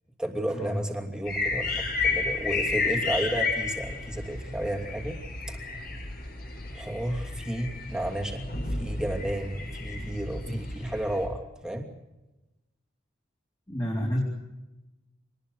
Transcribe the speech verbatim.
تبله قبلها مثلا بيوم كده ولا حاجه في التلاجة، واقفل اقفل عليه بقى كيسه كيسه تقفل عليها من حاجه. حوار فيه نعنشه، فيه جمدان، فيه غيره، فيه فيه حاجه روعه، فاهم؟ لا لا لا.